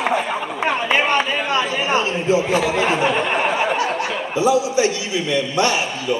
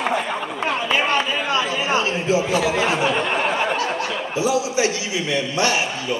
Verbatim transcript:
လေးပါလေးပါလေးပါပြောပြောပါဘယ်လောက်အသက်ကြီးပြီမဲ့မတ်ပြီးတော့